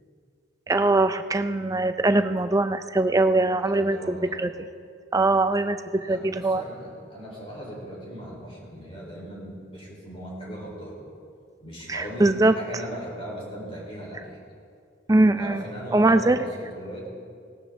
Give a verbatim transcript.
آه، فكان اتقلب الموضوع مأساوي أوي، أنا عمري ما أنسى الذكرى دي. آه، عمري ما أنسى الذكرى دي، اللي هو انا بصراحه ذكرياتي مع البحر ان هي دايما بشوف ان هو حاجه غداره. مش هقول لك ان دي حاجه بالضبط. انا بحبها بستمتع بيها، لا يعني. إمم، إمم، تعرف ان انا ومع عمري ما رحت ذلك مصيف غير قريب.